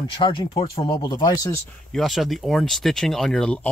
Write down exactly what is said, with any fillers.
Charging ports for mobile devices. You also have the orange stitching on your